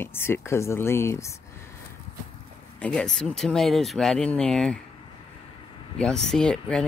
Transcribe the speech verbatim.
because the leaves. I got some tomatoes right in there. Y'all see it right